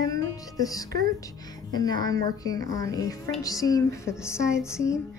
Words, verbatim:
The skirt, and now I'm working on a French seam for the side seam.